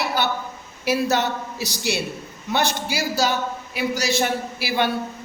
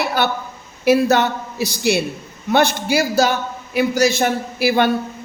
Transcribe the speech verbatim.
up in the scale must give the impression even